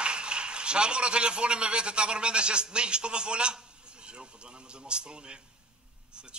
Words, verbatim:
Qa mora telefonin me vete ta mërmende që s'ni kështu me fola? Jo, po do në më demonstru një se